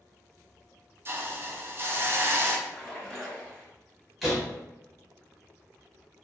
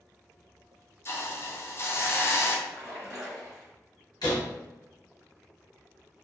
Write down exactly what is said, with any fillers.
(no speech)